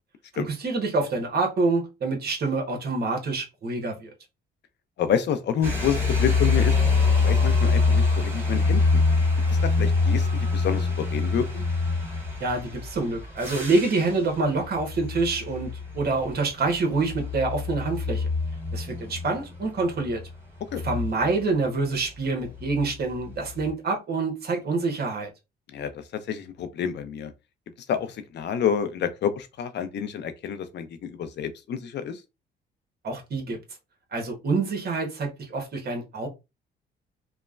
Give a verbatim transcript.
Fokussiere dich auf deine Atmung, damit die Stimme automatisch ruhiger wird. Aber weißt du, was auch noch 'n großes Problem von mir ist? Ich weiß manchmal einfach nicht, wohin mit meinen Händen. Gibt es da vielleicht Gesten, die besonders souverän wirken? Ja, die gibt's zum Glück. Also lege die Hände doch mal locker auf den Tisch und oder unterstreiche ruhig mit der offenen Handfläche. Es wirkt entspannt und kontrolliert. Okay. Vermeide nervöses Spiel mit Gegenständen. Das lenkt ab und zeigt Unsicherheit. Ja, das ist tatsächlich ein Problem bei mir. Gibt es da auch Signale in der Körpersprache, an denen ich dann erkenne, dass mein Gegenüber selbst unsicher ist? Auch die gibt's. Also Unsicherheit zeigt sich oft durch ein